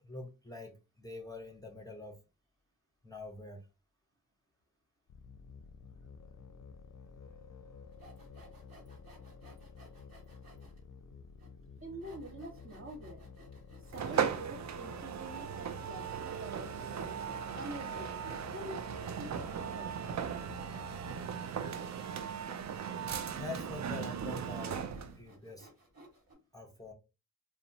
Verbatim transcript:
looked like they were in the middle of nowhere. In the middle of nowhere. Sounds incredibly That's what the random uh, U B S are for.